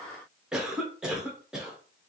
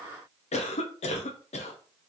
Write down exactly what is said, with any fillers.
(no speech)